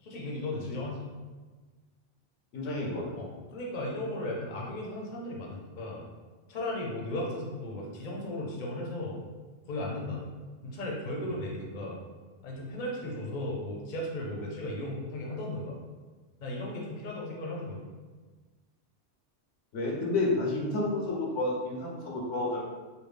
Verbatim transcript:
솔직히 이거, 이거 진정하지. 임상이 이거? 그러니까 이런 거를 약간 악용해서 하는 사람들이 많으니까 차라리 뭐 요약사석도 막 지정석으로 지정을 해서 거의 안 된다. 차라리 벌금을 내리든가 아니 좀 페널티를 줘서 뭐 지하철 뭐 며칠간 이용 못하게 하던가. 나 이런 게 좀 필요하다고 생각을 하거든. 왜? 근데 다시 임상분석으로 돌아 임상분석으로 돌아오자.